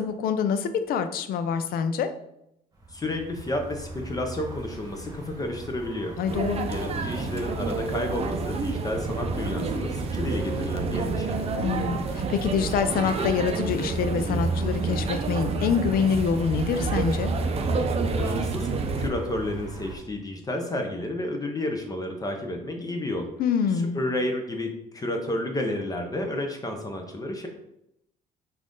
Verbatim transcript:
Bu konuda nasıl bir tartışma var sence? Sürekli fiyat ve spekülasyon konuşulması kafa karıştırabiliyor. Ay doğru. Yaratıcı işlerin arada kaybolması, dijital sanat dünyasında sıkça dile getirilen bir endişe. Peki dijital sanatta yaratıcı işleri ve sanatçıları keşfetmenin en güvenilir yolu nedir sence? Bağımsız küratörlerin seçtiği dijital sergileri ve ödüllü yarışmaları takip etmek iyi bir yol. Hmm. Super Rare gibi küratörlü galerilerde öne çıkan sanatçıları şey